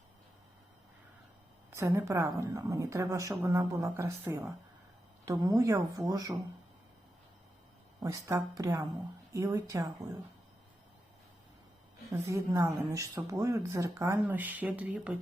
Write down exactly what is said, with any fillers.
Це неправильно. Мені треба, щоб вона була красива. Тому я ввожу ось так прямо і витягую. З'єднали між собою дзеркально ще дві петлі.